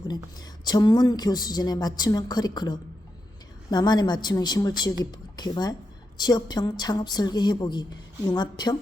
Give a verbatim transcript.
전문 교수진의 맞춤형 커리큘럼, 나만의 맞춤형 식물 치유기 개발, 취업형 창업 설계 해보기, 융합형